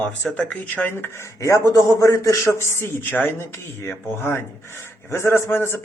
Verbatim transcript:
такий чайник, я буду говорити, що всі чайники є погані. І ви зараз мене запитаєте,